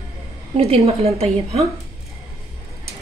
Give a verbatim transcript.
ندير المقله نطيبها.